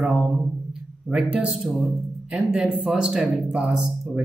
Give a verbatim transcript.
from vector store, and then first I will pass vector